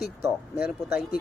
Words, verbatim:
TikTok. Meron po tayong TikTok.